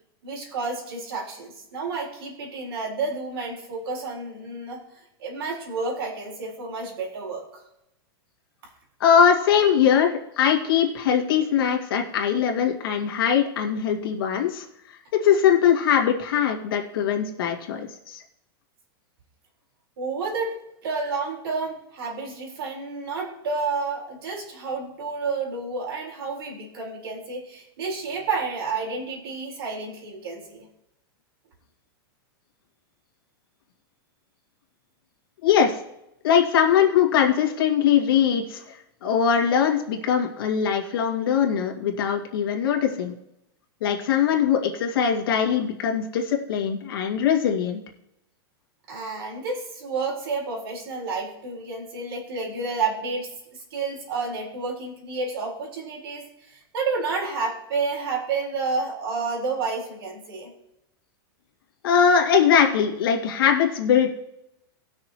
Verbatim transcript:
which cause distractions. Now I keep it in the other room and focus on mm, much work, I can say, for much better work. Uh, same here. I keep healthy snacks at eye level and hide unhealthy ones. It's a simple habit hack that prevents bad choices. Over the uh, long term, habits define not uh, just how to uh, do and how we become, we can say. They shape our identity silently, we can say. Yes, like someone who consistently reads or learns become a lifelong learner without even noticing. Like someone who exercises daily becomes disciplined and resilient. And this works a professional life too, we can say, like regular updates, skills, or networking creates opportunities that would not happen happen uh, otherwise, we can say. Uh, exactly, like habits build